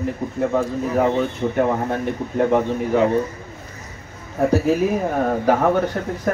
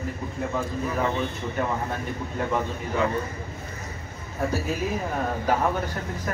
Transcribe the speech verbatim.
कुठल्या बाजूने जावं, छोट्या वाहनांनी कुठल्या बाजूने जावं. आता गेली दहा वर्षापेक्षा